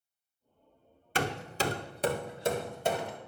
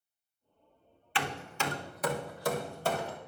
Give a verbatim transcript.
(no speech)